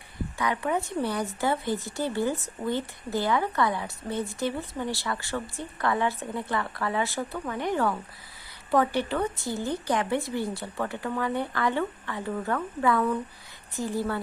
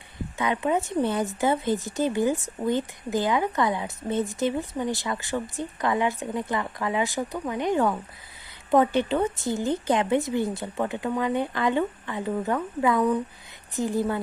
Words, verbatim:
তারপর আছে match the vegetables with their colours. Vegetables মানে শাকসবজি, কালার্স এখানে কালার্স হতো মানে রং। Potato, chilli, cabbage, brinjal. Potato মানে আলু, আলুর রং ব্রাউন। চিলি মানে